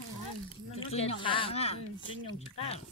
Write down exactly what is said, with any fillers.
Gusto nyo nga. Gusto nyo saka.